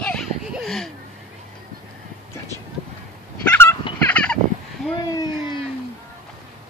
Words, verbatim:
Gotcha.